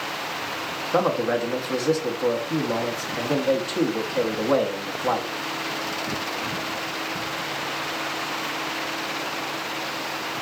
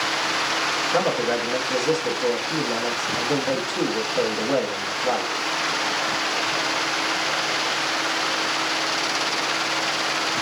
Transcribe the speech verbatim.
Some of the regiments resisted for a few moments, and then they too were carried away in the flight.